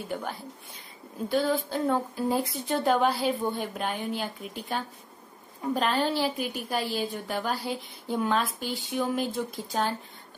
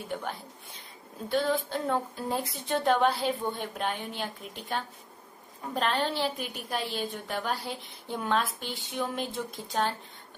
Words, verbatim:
दवा है। तो दोस्तों नेक्स्ट जो दवा है वो है ब्रायोनिया क्रिटिका। ब्रायोनिया क्रिटिका ये जो दवा है ये मांसपेशियों में जो खिंचान